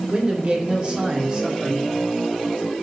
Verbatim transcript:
Wyndham gave no sign of suffering.